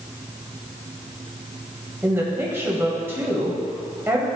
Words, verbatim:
In the picture book, too, every